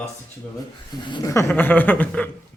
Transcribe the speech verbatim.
Lastikçi Mehmet.